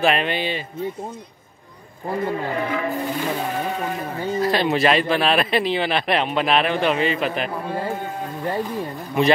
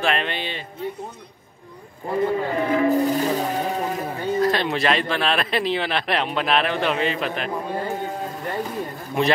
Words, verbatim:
आए में ये ये कौन कौन बना रहा है? हम बना रहे हैं। कौन बना रहे हैं? मुजाहिद बना रहे हैं, नहीं बना रहे, हम बना रहे हैं, तो हमें भी पता है। मुजाहिद ही है ना।